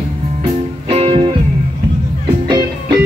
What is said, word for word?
(no speech)